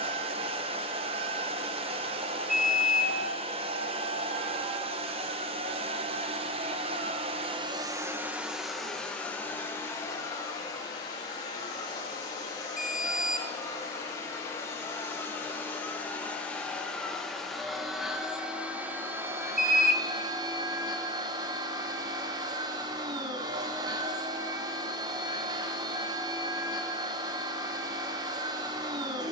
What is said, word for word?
(no speech)